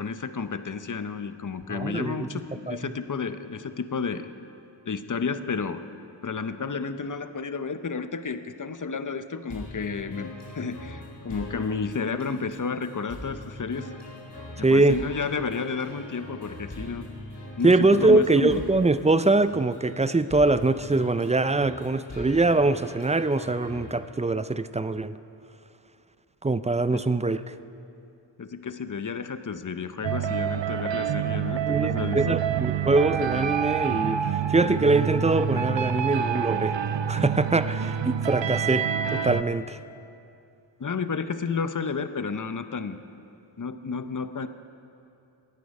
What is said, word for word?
con esa competencia, ¿no? Y como que me llama Órale, eso mucho está ese padre. tipo de, ese tipo de, de historias, pero, pero lamentablemente no la he podido ver, pero ahorita que, que estamos hablando de esto, como que me, como que mi cerebro empezó a recordar todas estas series, que pues sí, Sí, no, ya debería de darme un tiempo, porque sí, no, no sí, sé pues cómo tengo es que yo como, con mi esposa, como que casi todas las noches es, bueno, ya como nuestro día, vamos a cenar y vamos a ver un capítulo de la serie que estamos viendo, como para darnos un break. así que si de ya deja tus videojuegos y ya vente a ver la serie, ¿no? ¿Qué Sí, pasa de empieza eso? con los juegos, el anime y fíjate que le he intentado poner a ver anime y no lo ve. Fracasé totalmente. No, mi pareja sí lo suele ver, pero no, no tan, no, no, no tan